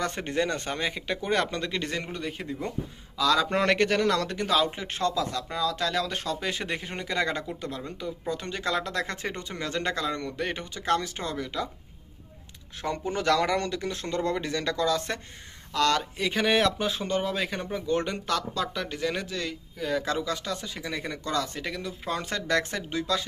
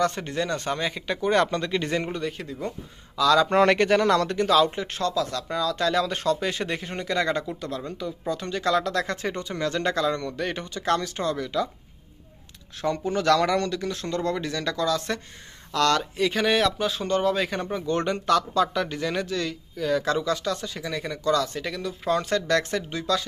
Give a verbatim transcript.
আছে ডিজাইন আছে আমি এক একটা করে আপনাদেরকে ডিজাইনগুলো দেখিয়ে দিব আর আপনারা অনেকে জানেন আমাদের কিন্তু আউটলেট শপ আছে আপনারা চাইলে আমাদের শপে এসে দেখে শুনে কেনাকাটা করতে পারবেন তো প্রথম যে কালারটা দেখাচ্ছে এটা হচ্ছে ম্যাজেন্টা কালারের মধ্যে এটা হচ্ছে কামিজটা হবে এটা সম্পূর্ণ জামাটার মধ্যে কিন্তু সুন্দরভাবে ডিজাইনটা করা আছে আর এখানে আপনার সুন্দরভাবে এখানে আপনার গোল্ডেন তাঁত পাট্টা ডিজাইনের যে কারুকাজটা আছে সেখানে এখানে করা আছে এটা কিন্তু ফ্রন্ট সাইড ব্যাক সাইড দুই পাশে